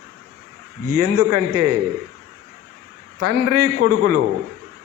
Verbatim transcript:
ఎందుకంటే తండ్రి కొడుకులు